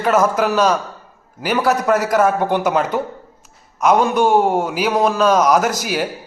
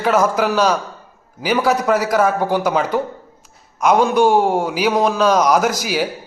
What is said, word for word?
ಶೇಕಡ ಹತ್ತರನ್ನು ನೇಮಕಾತಿ ಪ್ರಾಧಿಕಾರ ಹಾಕಬೇಕು ಅಂತ ಮಾಡ್ತು. ಆ ಒಂದು ನಿಯಮವನ್ನು ಆಧರಿಸಿಯೇ